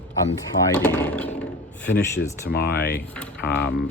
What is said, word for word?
untidy finishes to my um,